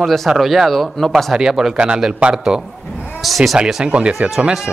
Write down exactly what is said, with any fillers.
desarrollado no pasaría por el canal del parto si saliesen con dieciocho meses.